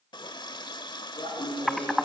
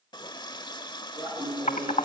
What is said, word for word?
(no speech)